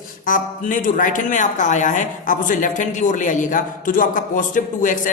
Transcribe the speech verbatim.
आपने जो right hand में आपका आया है आप उसे लेफ्ट हैंड की ओर ले आइएगा, तो जो आपका पॉजिटिव टू एक्स है